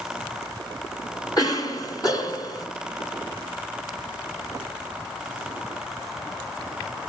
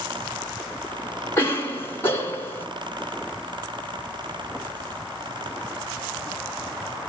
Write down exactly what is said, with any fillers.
(no speech)